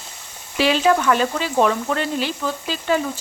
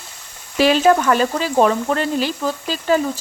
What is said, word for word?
তেলটা ভালো করে গরম করে নিলেই প্রত্যেকটা লুচি